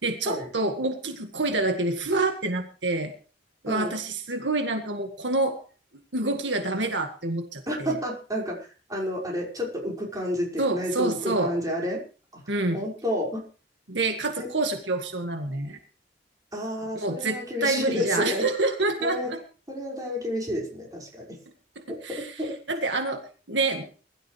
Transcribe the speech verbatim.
で、ちょっと大きく漕いだだけでふわーってなって、うわ、うん。私すごいなんかもうこの動きがダメだって思っちゃって。なんか、あの、あれ、ちょっと浮く感じっていうか、そうそう内臓浮く感じ、そあれう。うあ、ん。本当。で、かつ高所恐怖症なのね。ああー、そもうれは絶対無厳しい理じゃん。ですね。それは、それはだいぶ厳しいですね、確かに。だってあの、ね、